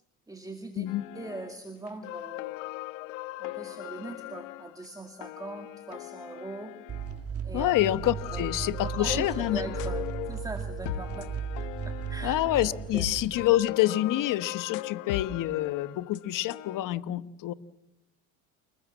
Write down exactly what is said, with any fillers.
Et j'ai vu des billets euh, se vendre euh, un peu sur le net, quoi, à deux cent cinquante, trois cents euros. Et Ouais et après, encore, c'est c'est pas trop encore eux, cher, ça hein, doit être, maintenant. heu, c'est ça, ça doit être un plat. Ah ouais, si si tu vas aux États-Unis, heu, je suis sûre que tu payes, heu, beaucoup plus cher pour voir un con pour